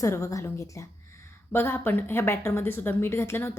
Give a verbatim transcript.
सर्व घालून घेतल्या. बघा आपण ह्या बॅटरमध्ये सुद्धा मीठ घातलं नव्हतं.